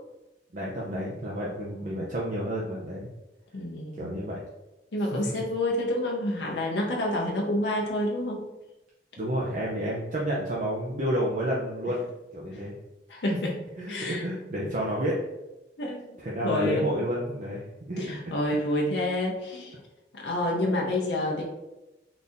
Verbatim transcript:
Đấy, tầm đấy là vậy, mình mình phải trông nhiều hơn mà, đấy, Ừm. kiểu như vậy. Nhưng mà cũng sẽ vui thôi, đúng hông? Hoặc là nó có đau đầu thì nó cũng qua thôi, đúng hông? Đúng rồi, em thì em chấp nhận cho nó biêu đầu mỗi lần luôn, kiểu như thế. Để cho nó biết thế nào là lễ Ôi. hội luôn, đấy. Ôi, vui thế! Ờ, nhưng mà bây giờ đi